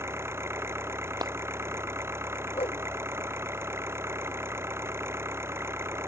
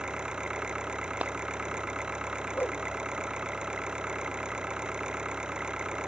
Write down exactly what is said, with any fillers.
(no speech)